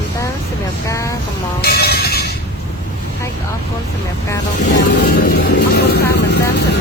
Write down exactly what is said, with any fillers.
ta sẽ đẹp ca còn món hay có con sẽ đẹp ca đâu nha con sang mình xem